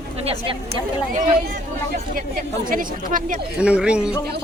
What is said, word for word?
Diam, diam, diam. Diam, diam. Sini, diam. Seneng ring.